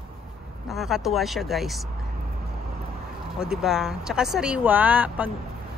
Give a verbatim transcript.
Nakakatuwa siya, guys. O, diba? Tsaka sariwa, pag